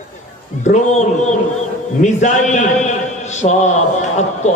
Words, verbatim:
drone, missile সব